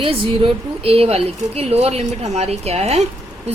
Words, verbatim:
ये zero to ए वाली, क्योंकि लोअर लिमिट हमारी क्या है